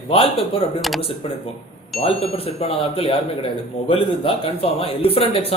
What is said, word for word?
Wallpaper அப்படின்னு ஒன்று set பண்ணிருப்போம். வால்பேப்பர் செட் பண்ணாத ஆட்கள் யாருமே கிடையாது. மொபைல் இருந்தா கன்ஃபார்மா டிஃபரெண்ட் டைப்ஸ்